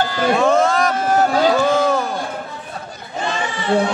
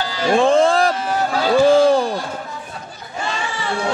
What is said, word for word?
Oh!